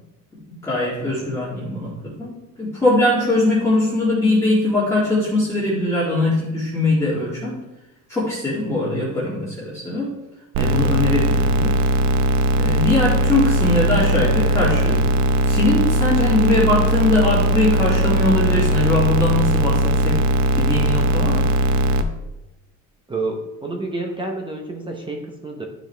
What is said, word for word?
Gayet özgüvenliyim bu noktada. Bir problem çözme konusunda da bir belki vaka çalışması verebilirler. Analitik düşünmeyi de ölçen. Çok isterim bu arada, yaparım da seve seve. Bunu önerebilirim. Diğer tüm kısımları aşağı yukarı karşılıyor. Senin sence hani buraya baktığında abi burayı karşılamıyor olabilirsin. Acaba buradan nasıl bahsetsek dediğin nokta var mı? Ee, onu bir gelip gelmeden önce mesela şey kısmını da